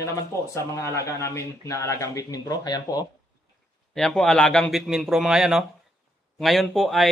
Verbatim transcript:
Yan naman po sa mga alaga namin na alagang Bitmin Pro. Ayan po. Oh. Ayan po, alagang Bitmin Pro mga yan. Oh. Ngayon po ay